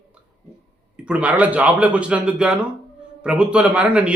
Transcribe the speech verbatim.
ఇప్పుడు మరల జాబ్లోకి వచ్చినందుకు గాను ప్రభుత్వాల మరణ